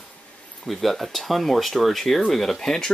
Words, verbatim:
We've got a ton more storage here. We've got a pantry.